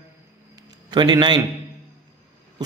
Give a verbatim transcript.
twenty nine